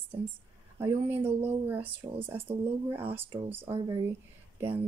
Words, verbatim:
distance. I don't mean the lower astrals, as the lower astrals are very dense